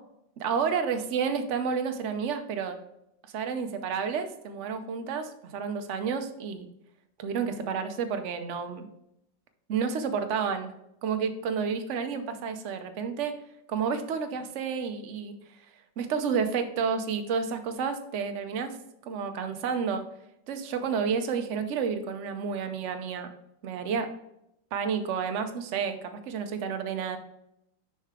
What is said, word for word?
Ahora recién están volviendo a ser amigas, pero, o sea, eran inseparables, se mudaron juntas, pasaron dos años y tuvieron que separarse porque no, no se soportaban. Como que cuando vivís con alguien pasa eso de repente, como ves todo lo que hace y, y ves todos sus defectos y todas esas cosas, te terminás como cansando. Entonces yo cuando vi eso dije, no quiero vivir con una muy amiga mía, me daría pánico, además, no sé, capaz que yo no soy tan ordenada.